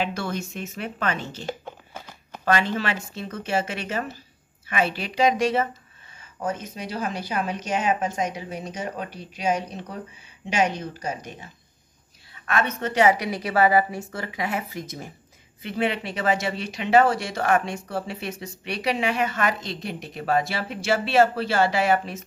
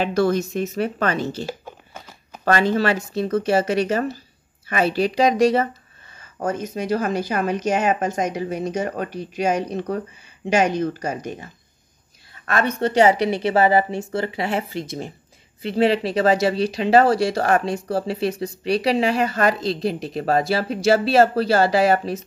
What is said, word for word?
दो हिस्से इसमें पानी के। पानी हमारी स्किन को क्या करेगा, हाइड्रेट कर देगा। और इसमें जो हमने शामिल किया है एप्पल साइडर विनेगर और टी ट्री ऑयल, इनको डाइल्यूट कर देगा। आप इसको तैयार करने के बाद आपने इसको रखना है फ्रिज में। फ्रिज में रखने के बाद जब ये ठंडा हो जाए तो आपने इसको अपने फेस पे स्प्रे करना है हर एक घंटे के बाद, या फिर जब भी आपको याद आए आपने